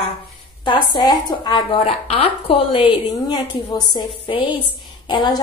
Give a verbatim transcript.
tá certo? Agora, a coleirinha que você fez, ela já